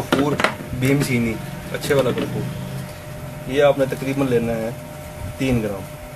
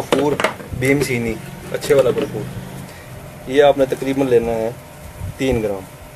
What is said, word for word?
भरपूर भीम सीनी अच्छे वाला भरपूर, ये आपने तकरीबन लेना है तीन ग्राम।